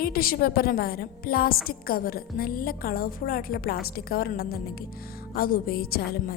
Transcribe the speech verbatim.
ഈ ടിഷ്യൂ പേപ്പറിന് പകരം plastic cover, നല്ല കളർഫുൾ ആയിട്ടുള്ള പ്ലാസ്റ്റിക് കവർ ഉണ്ടെന്നുണ്ടെങ്കിൽ അത് ഉപയോഗിച്ചാലും മതി.